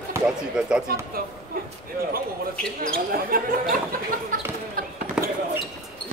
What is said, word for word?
夹紧的，夹紧。你还我我的钱。